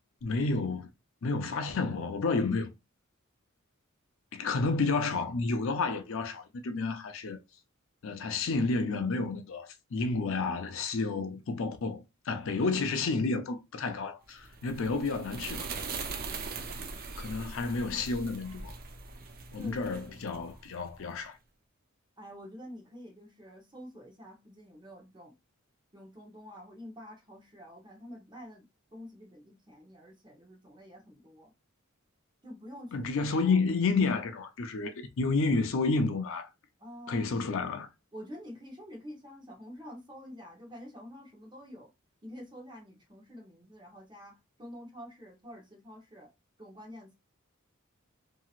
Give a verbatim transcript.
没有没有发现过，我不知道有没有，可能比较少，有的话也比较少，因为这边还是，呃，它吸引力远没有那个英国呀、西欧不包括啊北欧，其实吸引力也不不太高，因为北欧比较难去嘛，可能还是没有西欧那边多。我们这对，儿比较比较比较少。哎，我觉得你可以就是搜索一下附近有没有这种这种中东啊或者印巴超市啊，我感觉他们卖的东西比本地便宜，而且就是种类也很多，就不用去嗯直接搜英特意。印第安这种，就是用英语搜印度啊，可以搜出来了。我觉得你可以甚至可以上小红书上搜一下，就感觉小红书上什么都有。你可以搜一下你城市的名字，然后加中东超市、土耳其超市这种关键词，